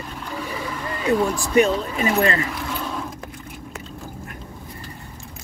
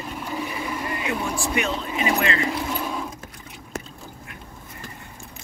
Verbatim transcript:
it won't spill anywhere.